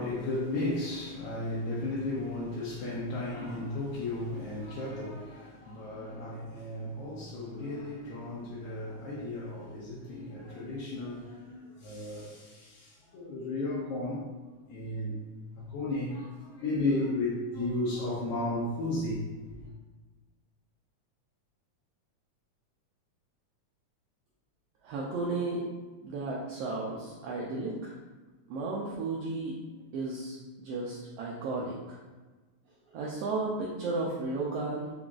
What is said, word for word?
A good mix. I definitely want to spend time in Tokyo and Kyoto, but I am also really drawn to the idea of visiting a traditional uh, ryokan in Hakone, maybe with views of Mount Fuji. Hakone, that sounds idyllic. Mount Fuji is just iconic. I saw a picture of Ryokan